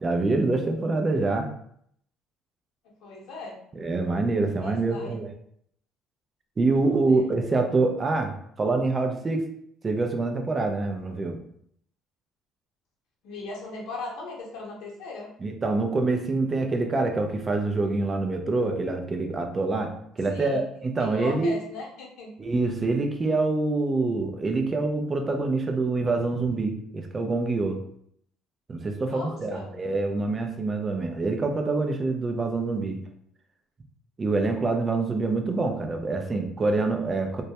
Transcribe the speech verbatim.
Já vi as duas temporadas já. Pois é, É maneiro, isso é esse maneiro daí. também. E o, Vou o- ver. esse ator. Ah, falando em Round Six, você viu a segunda temporada, né? Não viu? Vi a segunda temporada também, tô esperando a terceira. Então, no comecinho tem aquele cara que é o que faz o joguinho lá no metrô, aquele, aquele ator lá, que ele até. Sim, Então, ele ele. enlouquece, né? Isso, ele que é o. Ele que é o protagonista do Invasão Zumbi. Esse que é o Gong Yo. Não sei se estou falando certo. Nossa, É, o nome é assim, mais ou menos. Ele que é o protagonista do Invasão Zumbi. E o elenco lá do Invasão Zumbi é muito bom, cara. É assim, coreano. É,